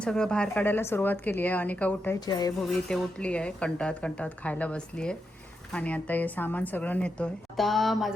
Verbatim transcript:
सगळं बाहेर काढायला सुरुवात केली आहे. अनिका उठायची आहे, भुवी ते उठली आहे, कंटाळत कंटाळत खायला बसली आहे आणि आता हे सामान सगळं नेतोय. आता माझं